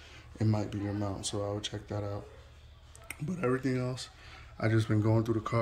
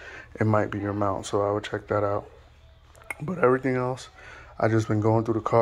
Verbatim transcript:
it might be your mount. So I would check that out. But everything else, I just been going through the car.